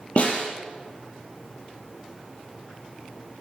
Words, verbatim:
(no speech)